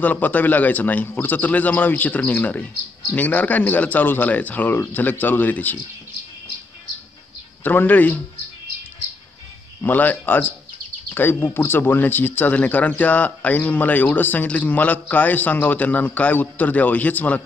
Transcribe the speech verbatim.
त्याला पता बी लागायचं नाही. पुढचा तर लय जमाना विचित्र निघणार आहे. निघणार काय निघायला चालू झाला आहे, हळूहळू झलक चालू झाली त्याची. तर मंडळी, मला आज काही पुढचं बोलण्याची इच्छा झाली नाही, कारण त्या आईने मला एवढंच सांगितलं की मला काय सांगावं त्यांना आणि काय उत्तर द्यावं हेच मला